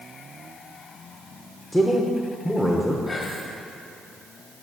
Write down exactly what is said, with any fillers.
Tibble, moreover,